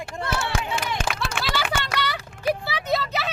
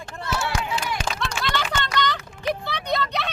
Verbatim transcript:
मला सांगा कितपत योग्य आहे